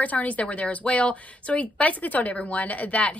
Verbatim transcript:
attorneys that were there as well. So he basically told everyone that